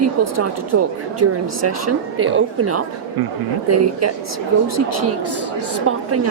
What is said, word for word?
People start to talk during the session. They open up. Mm-hmm. They get rosy cheeks, sparkling